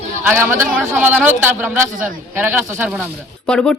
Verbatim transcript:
আগে আমাদের সমস্যার সমাধান হোক, তারপর আমরা রাস্তা ছাড়বো, এর আগে রাস্তা ছাড়বো না আমরা। পরবর্তী